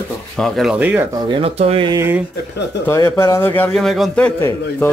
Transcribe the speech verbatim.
No, que lo diga, todavía no estoy... Estoy esperando que alguien me conteste.